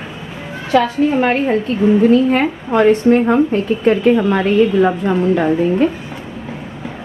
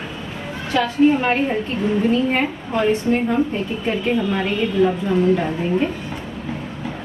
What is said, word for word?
चाशनी हमारी हल्की गुनगुनी है और इसमें हम एक एक करके हमारे ये गुलाब जामुन डाल देंगे।